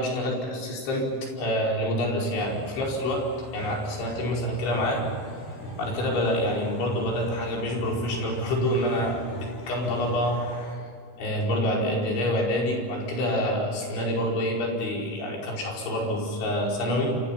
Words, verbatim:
اشتغلت اسيستنت لمدرس يعني، وفي نفس الوقت يعني قعدت سنتين مثلا كده معاه. بعد كده بدأ يعني برضه بدأت حاجة مش بروفيشنال برضه، إن أنا كام طلبة آه، برضه ابتدائي وإعدادي. بعد كده السنة دي برضه إيه بدي يعني كام شخص برضه في ثانوي.